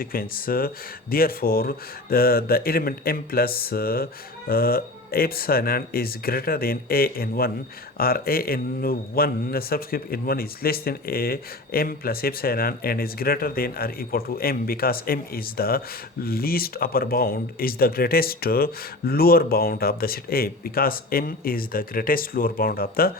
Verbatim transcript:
sequence. Therefore, the, the element m plus uh, uh, epsilon is greater than a n one, or a n one subscript n one is less than a m plus epsilon and is greater than or equal to m, because m is the least upper bound, is the greatest lower bound of the set A, because m is the greatest lower bound of the